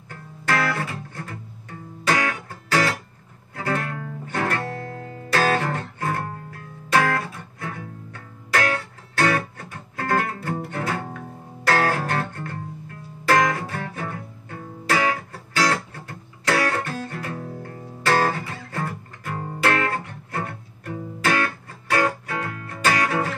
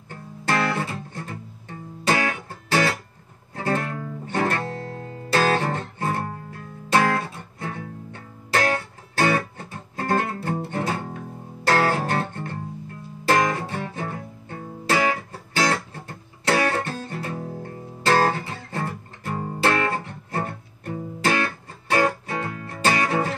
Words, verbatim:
(no speech)